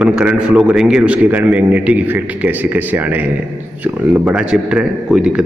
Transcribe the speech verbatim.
अपन current flow करेंगे और उसके कारण मैग्नेटिक इफेक्ट कैसे कैसे आने हैं। बड़ा चैप्टर है, कोई दिक्कत